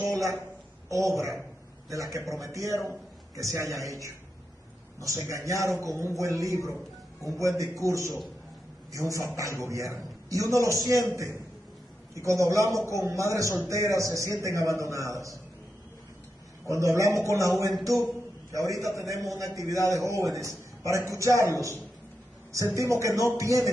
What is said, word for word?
sola obra de las que prometieron que se haya hecho. Nos engañaron con un buen libro, un buen discurso y un fatal gobierno. Y uno lo siente. Y cuando hablamos con madres solteras se sienten abandonadas. Cuando hablamos con la juventud, que ahorita tenemos una actividad de jóvenes, para escucharlos, sentimos que no tienen